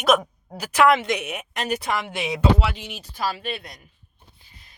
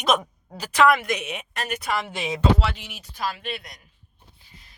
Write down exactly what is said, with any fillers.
You got the time there and the time there, but why do you need the time there then?